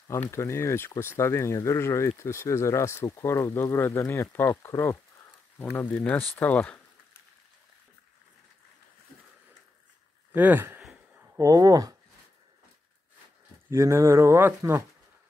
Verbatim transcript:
Antonijević Kostadin je držao i to sve zaraslo u korov. Dobro je da nije pao krov, ona bi nestala. E, ovo je neverovatno